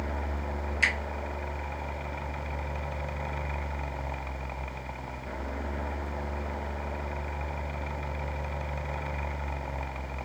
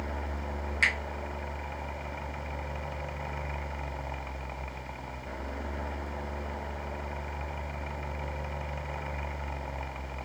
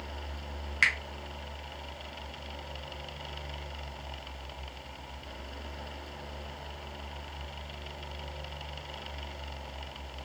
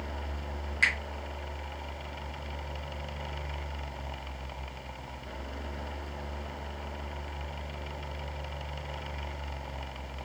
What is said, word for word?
(no speech)